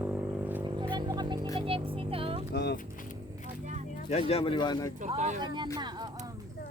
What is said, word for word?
Tulan mo kami nila James dito, oh. Oo. Uh, yan, dyan, maliwanag. Oo, ganyan na, oo.